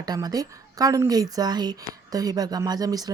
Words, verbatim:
ताटामध्ये काढून घ्यायचं आहे। तर हे बघा माझं मिश्रण